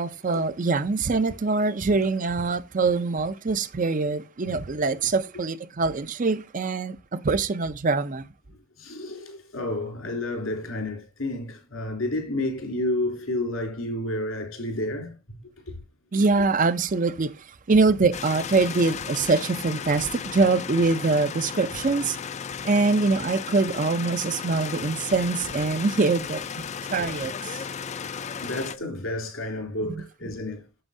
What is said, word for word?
of a young senator during a tumultuous period, you know, lots of political intrigue and a personal drama. Oh, I love that kind of thing. Uh, did it make you feel like you were actually there? Yeah, absolutely. You know, the author did a, such a fantastic job with the descriptions, and you know, I could almost smell the incense and hear the chariots. That's the best kind of book, isn't it?